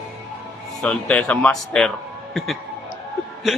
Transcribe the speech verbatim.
Soltesa Master.